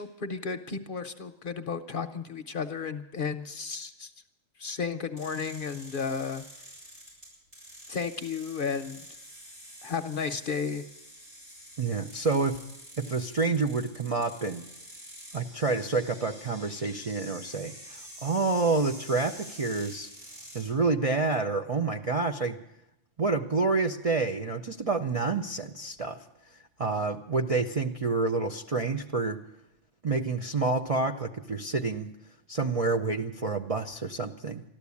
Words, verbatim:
pretty good. People are still good about talking to each other and, and s- saying good morning and uh, thank you and have a nice day. Yeah. So if, if a stranger were to come up and I try to strike up a conversation or say, oh, the traffic here is, is really bad, or oh my gosh, I what a glorious day, you know, just about nonsense stuff. Uh, would they think you're a little strange for making small talk, like if you're sitting somewhere waiting for a bus or something?